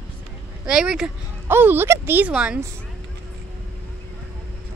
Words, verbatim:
They rec- oh, look at these ones.